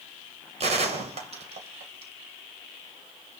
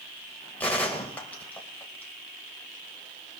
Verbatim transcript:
(no speech)